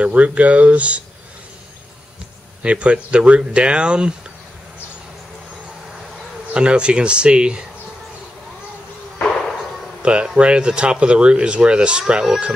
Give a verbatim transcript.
The root goes. You put the root down. I don't know if you can see, but right at the top of the root is where the sprout will come